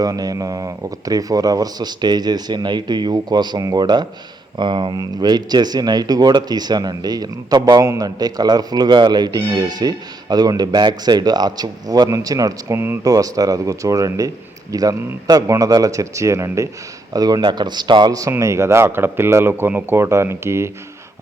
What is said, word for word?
నేను ఒక three four hours stay చేసి నైట్ వ్యూ కోసం కూడా వెయిట్ చేసి నైట్ కూడా తీసానండి. ఎంత బాగుందంటే కలర్ఫుల్గా లైటింగ్ వేసి, అదిగోండి బ్యాక్ సైడ్ ఆ చివరి నుంచి నడుచుకుంటూ వస్తారు. అదిగో చూడండి, ఇదంతా గుణదల చర్చి అనండి. అదిగోండి అక్కడ స్టాల్స్ ఉన్నాయి కదా, అక్కడ పిల్లలు కొనుక్కోవడానికి